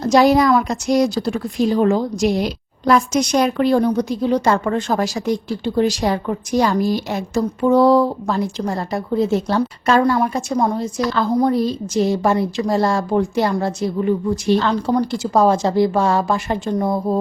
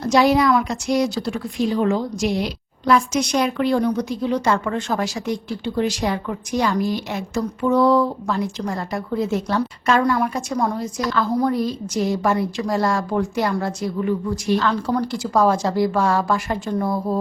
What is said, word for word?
জানি না আমার কাছে যতটুকু ফিল হলো যে লাস্টে শেয়ার করি অনুভূতিগুলো, তারপরে সবার সাথে একটু একটু করে শেয়ার করছি। আমি একদম পুরো বাণিজ্য মেলাটা ঘুরে দেখলাম, কারণ আমার কাছে মনে হয়েছে আহমরি যে বাণিজ্য মেলা বলতে আমরা যেগুলো বুঝি আনকমন কিছু পাওয়া যাবে বা বাসার জন্য হোক